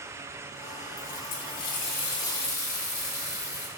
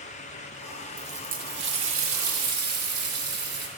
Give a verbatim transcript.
(no speech)